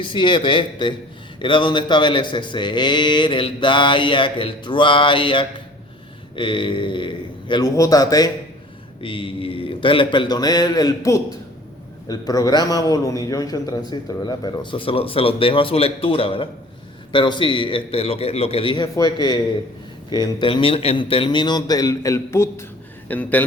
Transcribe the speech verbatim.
siete, este, era donde estaba el S C R, el DIAC, el TRIAC, eh, el U J T, y entonces les perdoné el, el P U T, el programa Ball Uni-Junction Transistor, ¿verdad? Pero eso se, lo, se los dejo a su lectura, ¿verdad? Pero sí, este, lo que lo que dije fue que, que en, termi, en términos del el P U T, en términos